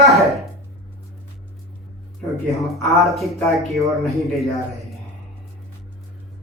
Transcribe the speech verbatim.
है, क्योंकि हम आर्थिकता की ओर नहीं ले जा रहे हैं।